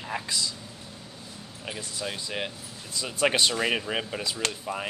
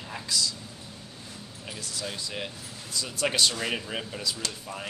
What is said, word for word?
axe. I guess that's how you say it. It's, it's like a serrated rib, but it's really fine.